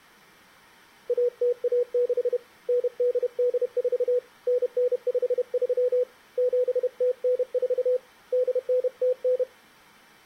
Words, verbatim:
(no speech)